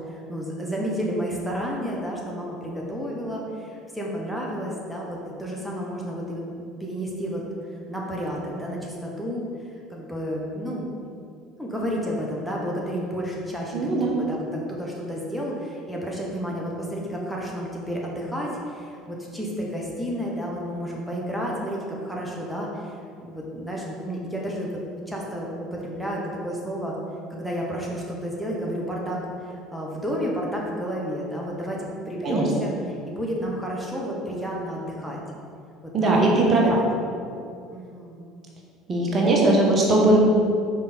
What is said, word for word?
ну, заметили мои старания, да, что мама приготовила, всем понравилось, да, вот то же самое можно вот и перенести вот на порядок, да, на чистоту, как бы, ну, ну говорить об этом, да, благодарить больше, чаще друг друга, да, когда кто-то что-то сделал, и обращать внимание, вот посмотрите, как хорошо нам теперь отдыхать, вот в чистой гостиной, да, вот мы можем поиграть, смотрите, как хорошо, да, вот, знаешь, я даже часто употребляю такое слово, когда я прошу что-то сделать, говорю, бардак в доме, бардак в голове, да, вот давайте приберемся, и будет нам хорошо, вот приятно отдыхать. Вот, Да, и ты права. Мгм. И, конечно же, вот чтобы